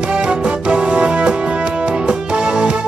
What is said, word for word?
(no speech)